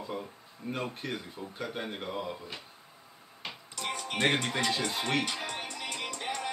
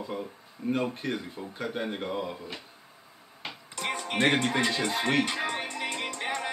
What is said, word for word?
So, no kizzy, so cut that nigga off. Niggas be thinking shit sweet.